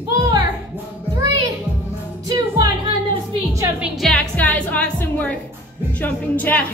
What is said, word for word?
four, three, two, one. On those feet, jumping jacks, guys. Awesome work. Jumping jacks.